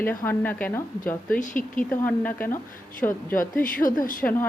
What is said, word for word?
ছেলে হন না কেন, যতই শিক্ষিত হন না কেন, যতই সুদর্শন হন